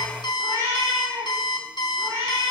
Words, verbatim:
(no speech)